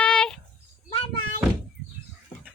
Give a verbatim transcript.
Bye bye.